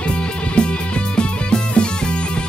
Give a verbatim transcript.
(no speech)